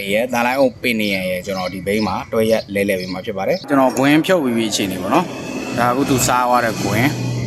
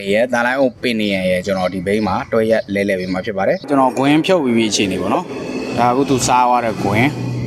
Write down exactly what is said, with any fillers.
ရဲ့ဒါလိုက်အောင်ပင်နေရဲ့ကျွန်တော်ဒီဘိန်းမှာတွဲရက်လဲလဲပေးမှာဖြစ်ပါတယ်ကျွန်တော်ဂွင်ဖြုတ်ပြီးပြီးအခြေအနေပေါ့နော်ဒါအခုသူစားသွားတဲ့ဂွင်